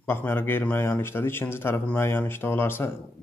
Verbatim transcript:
baxmayaraq qeyri-müəyyənlikdədir. İkinci tərəfi müəyyənlikdə olarsa